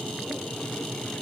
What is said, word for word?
(no speech)